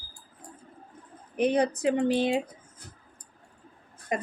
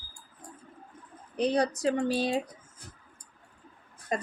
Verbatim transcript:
এই হচ্ছে আমার মেয়ের